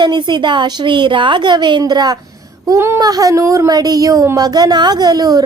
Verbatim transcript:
ಎನಿಸಿದ Shri Raghavendra ಉಮ್ಮಹನೂರ್ ಮಡಿಯು ಮಗನಾಗಲು